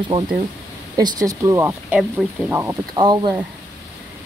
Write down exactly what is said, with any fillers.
won't do. It's just blew off everything, all the all the